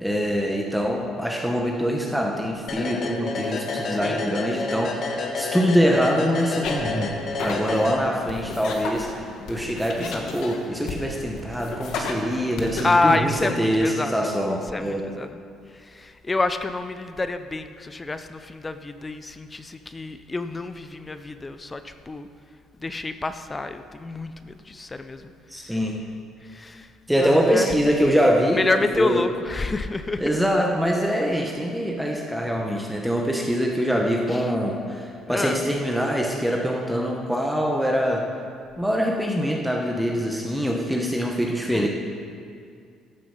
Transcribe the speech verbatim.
É, então, acho que é um momento arriscado. Tem filho, tudo, tem responsabilidade grande. Então, se tudo der errado, não vai ser tão ruim. Agora, lá na frente, talvez eu chegar e pensar, pô, e se eu tivesse tentado, como seria? Deve ser ah, muito isso é muito pesado. Isso é muito pesado. Eu acho que eu não me lidaria bem se eu chegasse no fim da vida e sentisse que eu não vivi minha vida. Eu só, tipo, deixei passar. Eu tenho muito medo disso, sério mesmo. Sim. Tem até uma pesquisa que eu já vi. Melhor meter o louco. Exato, mas é, a gente tem que arriscar realmente, né? Tem uma pesquisa que eu já vi com pacientes ah. terminais que era perguntando qual era o maior arrependimento da vida deles, assim, ou o que eles teriam feito diferente.